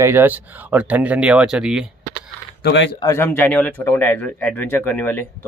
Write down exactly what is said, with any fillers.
Guys आज और ठंडी ठंडी हवा चल रही है। तो गाइस आज हम जाने वाले छोटा मोटा एडवेंचर करने वाले। तो